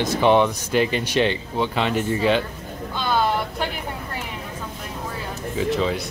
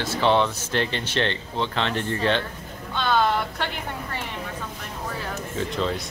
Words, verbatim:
It's called Steak and Shake. What kind did you get? Uh, cookies and cream or something, Oreos. Good choice.